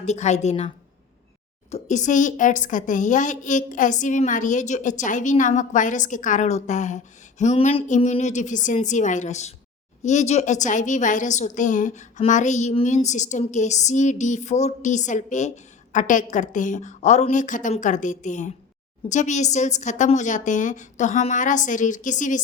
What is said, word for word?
दिखाई देना, तो इसे ही एड्स कहते हैं। यह एक ऐसी बीमारी है जो एच आई वी नामक वायरस के कारण होता है, ह्यूमन इम्यूनोडिफिशियंसी वायरस। ये जो एच आई वी वायरस होते हैं हमारे इम्यून सिस्टम के C D four T cell पे अटैक करते हैं और उन्हें ख़त्म कर देते हैं। जब ये सेल्स ख़त्म हो जाते हैं तो हमारा शरीर किसी भी